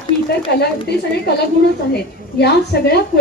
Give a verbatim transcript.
की तर कला ते सगळे कलागुणच आहेत. या सगळ्या